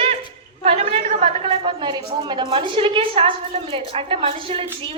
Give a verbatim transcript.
Permanent గా బతకలేకపోతున్నారు ఈ భూమి మీద. మనుషులకే శాశ్వతం లేదు, అంటే మనుషుల జీవితం